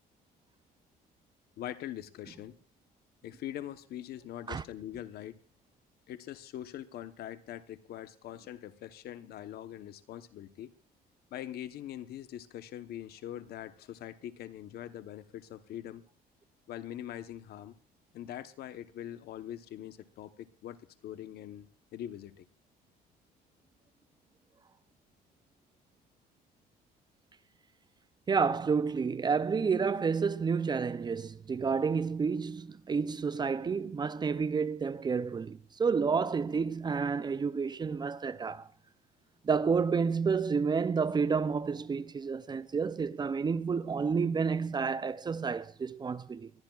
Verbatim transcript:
Vital discussion. Like freedom of speech is not just a legal right, it's a social contract that requires constant reflection, dialogue, and responsibility. By engaging in these discussions, we ensure that society can enjoy the benefits of freedom while minimizing harm, and that's why it will always remain a topic worth exploring and revisiting. Yeah, absolutely. Every era faces new challenges regarding speech. Each society must navigate them carefully. So, laws, ethics, and education must adapt. The core principles remain the freedom of speech is essential. It's the meaningful only when exi- exercised responsibly.